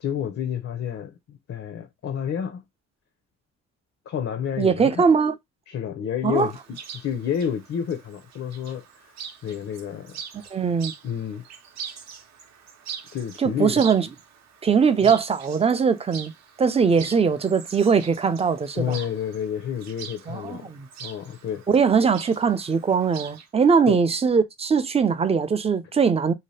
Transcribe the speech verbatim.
结果我最近发现，在澳大利亚靠南边也可以看吗？是的，也也有、哦、就也有机会看到，不能说那个那个，嗯嗯，就就不是很频率比较少，但是可能但是也是有这个机会可以看到的，是吧？对对对，也是有机会可以看到。哦，哦对。我也很想去看极光哎，哎，那你是是去哪里啊？就是最南